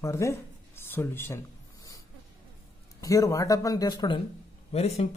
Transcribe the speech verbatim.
for the solution. Here what happened, dear student? Very simple.